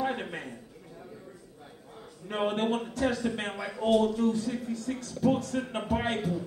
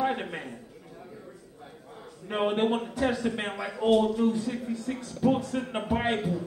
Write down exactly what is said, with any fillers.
Spider-Man. No, they want to test the man like, oh, new sixty-six books in the Bible.